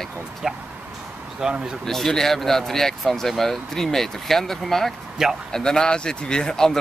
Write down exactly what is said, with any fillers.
komt. Ja. Dus, daarom is ook dus jullie hebben dat traject van zeg maar drie meter Gender gemaakt. Ja. En daarna zit hij weer andere